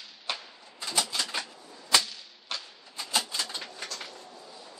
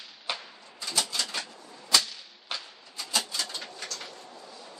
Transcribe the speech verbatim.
(no speech)